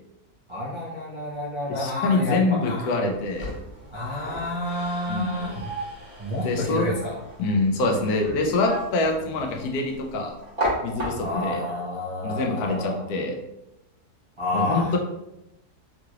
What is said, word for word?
あらららららでら鹿に全部食われて、あー、もっとひどいやつか。うん、そうですね。で、育ったやつもなんか日照りとか水不足で全部枯れちゃって、もうほんと